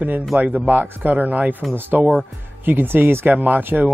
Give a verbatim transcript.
opening like the box cutter knife from the store. You can see it's got Macho